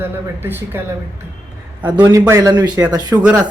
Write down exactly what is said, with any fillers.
त्याला भेटतं शिकायला भेटतं. दोन्ही बैलांविषयी आता शुगर